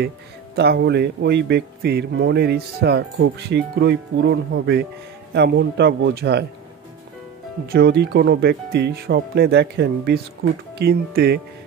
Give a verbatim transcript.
তাহলে ওই ব্যক্তির মনের ইচ্ছা খুব শীঘ্রই পূরণ হবে এমনটা বোঝায়। যদি কোনো ব্যক্তি স্বপ্নে দেখেন বিস্কুট কিনতে